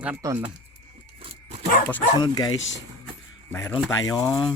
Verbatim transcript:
karton. Tapos kasunod guys, mayroon tayong